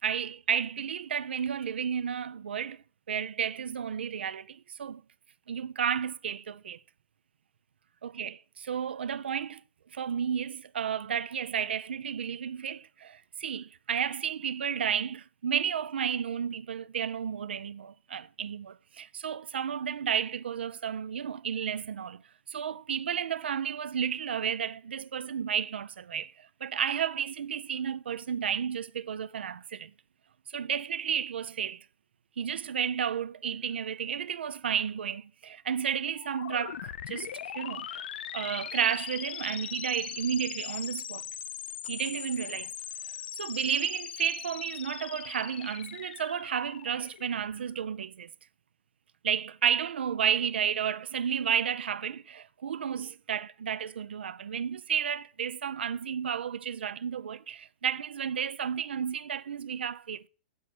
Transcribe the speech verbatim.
I I believe that when you're living in a world where death is the only reality, so you can't escape the faith. Okay, so the point for me is uh, that yes, I definitely believe in faith. See, I have seen people dying. Many of my known people, they are no more anymore. Uh, anymore. So some of them died because of some, you know, illness and all. So people in the family was little aware that this person might not survive. But I have recently seen a person dying just because of an accident. So definitely it was faith. He just went out eating everything. Everything was fine going, and suddenly some truck just, you know, uh, crashed with him and he died immediately on the spot. He didn't even realize. So, believing in faith for me is not about having answers, it's about having trust when answers don't exist. Like, I don't know why he died or suddenly why that happened. Who knows that that is going to happen? When you say that there's some unseen power which is running the world, that means when there's something unseen, that means we have faith.